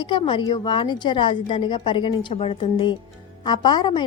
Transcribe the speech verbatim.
మరియు వాణిజ్య రాజధానిగా పరిగణించబడుతుంది. అపారమైన